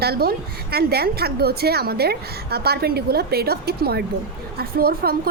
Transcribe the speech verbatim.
Metal বোন, and then থাকবে হচ্ছে আমাদের পারপেন্ডিকুলার প্লেট অফ ইথময়েড বোন। আর ফ্লোর ফর্ম